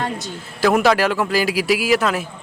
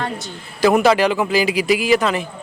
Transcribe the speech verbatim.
ਹਾਂਜੀ। ਤੇ ਹੁਣ ਤੁਹਾਡੇ ਵੱਲੋਂ ਕੰਪਲੇਂਟ ਕੀਤੀ ਗਈ ਹੈ ਥਾਣੇ?